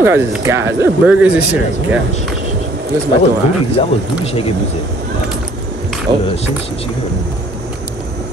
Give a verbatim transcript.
Guys, is gas. Their burgers and shit are gas. That was booty. That was booty shaking music. Oh, uh, she, she, she